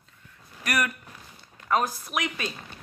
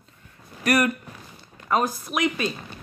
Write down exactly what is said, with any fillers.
Dude, I was sleeping.